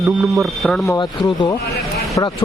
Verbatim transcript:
room number ત્રણમાં વાત કરું તો થોડાક